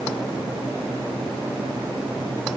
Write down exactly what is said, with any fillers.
(no speech)